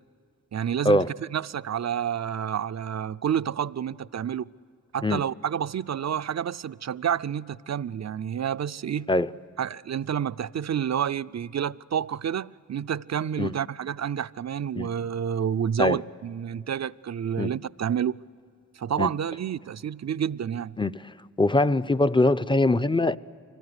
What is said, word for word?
يعني لازم آه. تكافئ نَفْسك على على كل تقدُّم أنت بتعمله، حتى لو إمم. حاجة بسيطة، اللي هو حاجة بس بتشجّعك إن أنت تكمّل، يعني هي بس إيه، أيوه. ح أنت لمّا بتحتفل اللي هو إيه، بييجي لك طاقة كده إن أنت تكمّل إمم. وتعمل حاجات أنجح كمان و إمم. وتزوّد أيوه. من إنتاجك ال اللي أنت إمم. بتعمله، فطبعًا ده إمم. ليه تأثير كبير جدًا يعني. إمم. وفعلًا في برضه نقطة تانية مهمة